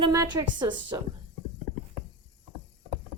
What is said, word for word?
a metric system.